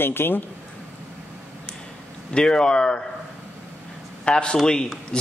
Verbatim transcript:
thinking. There are absolutely